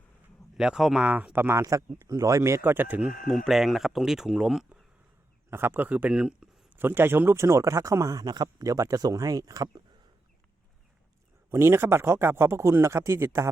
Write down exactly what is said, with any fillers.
แล้วเข้ามาประมาณสักร้อยเมตรก็จะถึงมุมแปลงนะครับตรงที่ถุงล้มนะครับก็คือเป็นสนใจชมรูปโฉนดก็ทักเข้ามานะครับเดี๋ยวบัตรจะส่งให้นะครับวันนี้นะครับบัตรขอกราบขอบพระคุณนะครับที่ติดตาม